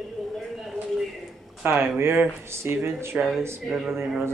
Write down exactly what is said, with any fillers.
Hi, we are Steven, Travis, Beverly, and Rosa.